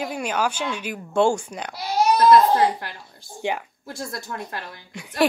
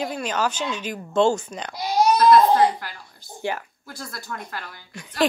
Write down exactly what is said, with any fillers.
Giving the option to do both now. But that's thirty-five dollars. Yeah. Which is a twenty-five dollars increase. Okay.